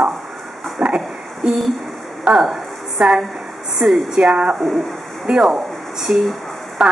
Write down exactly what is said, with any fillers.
好，来，一、二、三、四加五、六、七。